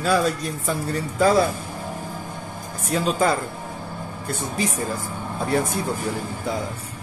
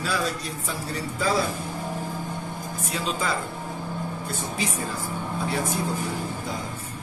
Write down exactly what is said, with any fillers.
nada y ensangrentada, siendo tal que sus vísceras habían sido reventadas.